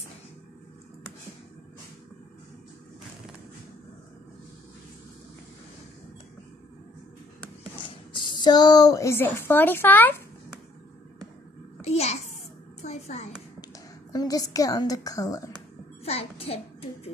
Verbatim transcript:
So, is it forty-five? Yes, forty-five. Let me just get on the color. Five, ten,